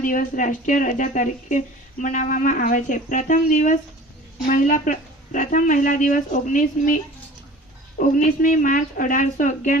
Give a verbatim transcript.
દિવસ રાષ્ટ્રીય રજા તરીકે મનાવવામાં આવે છે। પ્રથમ દિવસ મહિલા પ્રથમ મહિલા દિવસ ઓગણીસમી ઓગણીસમી માર્ચ અઢારસો અગિયાર